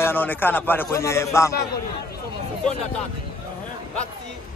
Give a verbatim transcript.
yanaonekana pale kwenye bango.